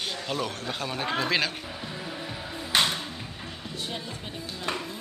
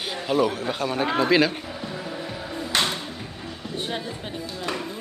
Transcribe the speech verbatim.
Hallo, we gaan maar lekker naar binnen.